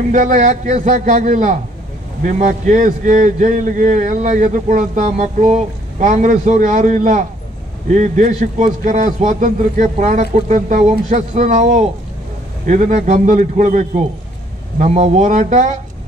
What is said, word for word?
ನಿಮ್ದೆಲ್ಲ ಯಾಕೆ ಕೇಸ್ ಹಾಕಾಗ್ಲಿಲ್ಲ? ನಿಮ್ಮ ಕೇಸ್ಗೆ ಜೈಲಿಗೆ ಎಲ್ಲ ಎದುರ್ಕೊಳ್ಳುವಂತ ಮಕ್ಕಳು ಕಾಂಗ್ರೆಸ್ ಅವರು ಯಾರು ಇಲ್ಲ. ಈ ದೇಶಕ್ಕೋಸ್ಕರ ಸ್ವಾತಂತ್ರ್ಯಕ್ಕೆ ಪ್ರಾಣ ಕೊಟ್ಟಂತ ವಂಶಸ್ಥರು ನಾವು. ಇದನ್ನ ಗಮನದಲ್ಲಿ ಇಟ್ಕೊಳ್ಬೇಕು. ನಮ್ಮ ಹೋರಾಟ